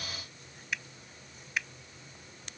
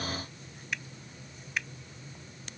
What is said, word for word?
(no speech)